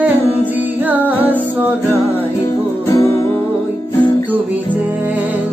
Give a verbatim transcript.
জিয়া সদাই গৈ তুমি যে